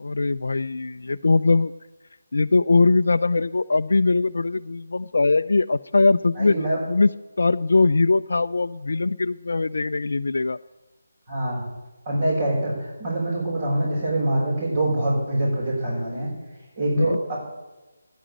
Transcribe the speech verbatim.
अरे भाई, ये तो मतलब, ये तो और भी ज्यादा मेरे को अभी मेरे को थोड़े से गूज़बम्प्स आया कि अच्छा यार, सच में भाई मैं, टोनी स्टार्क जो हीरो था वो अब विलन के रूप में हमें देखने के लिए मिलेगा। हाँ, और नए कैरेक्टर, मतलब मैं तुमको बताऊं ना, जैसे अभी मार्वल के दो बहुत मेजर प्रोजेक्ट्स आने वाले हैं। एक तो हम्म।